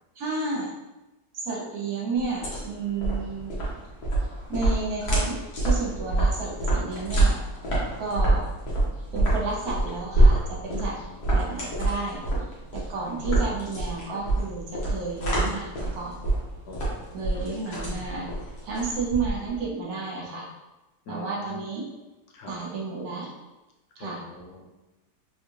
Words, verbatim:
ถ้าสัตว์เลี้ยงเนี่ยในในความคิดส่วนตัวนะสัตว์เลี้ยงเนี่ยก็เป็นคนรักสัตว์แล้วค่ะจะเป็นสัตว์แบบไหนก็ได้แต่ก่อนที่จะมีแมวก็คือจะเคยเลี้ยงหมาก่อนเลยเลี้ยงหมามาทั้งซื้อมาทั้งเก็บมาได้อะค่ะแต่ว่าตอนนี้ตายไปหมดแล้วค่ะ